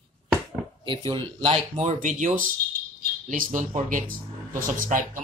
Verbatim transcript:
If you like more videos, please don't forget to subscribe.